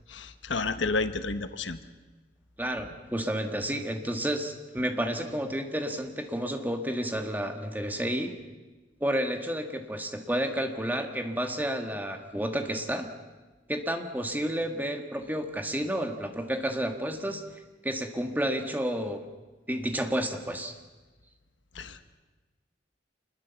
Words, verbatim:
ganaste el veinte, treinta por ciento. Claro, justamente así. Entonces, me parece como te digo interesante cómo se puede utilizar la, la inteligencia ahí por el hecho de que pues se puede calcular en base a la cuota que está, qué tan posible ve el propio casino, la propia casa de apuestas, que se cumpla dicho, di- dicha apuesta, pues.